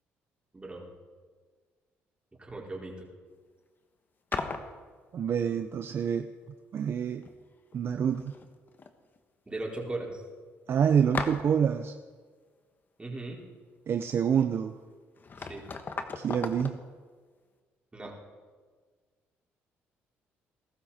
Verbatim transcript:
Bro, como que Obito. Hombre, entonces fue Naruto. Del ocho coras. Ah, del ocho colas. Ujú. El segundo, Sí. Killer Bee. No.